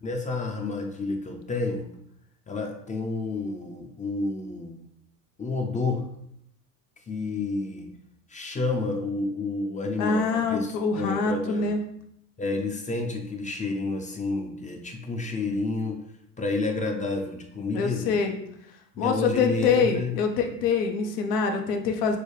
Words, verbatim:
Nessa armadilha que eu tenho, ela tem um, um, um odor que chama o, o animal, a Ah, o o pessoa para rato, dentro. né? É, ele sente aquele cheirinho assim, é tipo um cheirinho para ele agradável de Eu comida, sei. e Moço, eu aonde ele tentei, entra, eu tentei me ensinar, eu tentei fazer